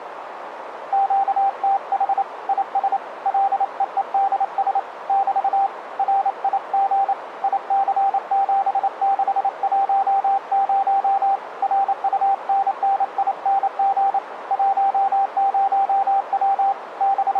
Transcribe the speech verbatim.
(no speech)